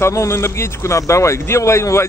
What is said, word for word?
Автономную энергетику надо давать. Где Владимир Владимирович?